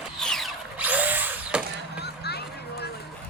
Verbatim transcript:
(no speech)